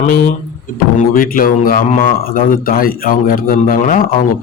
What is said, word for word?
இப்போ உங்க வீட்டில் உங்க அம்மா, அதாவது தாய் அவங்க இறந்துருந்தாங்கன்னா அவங்க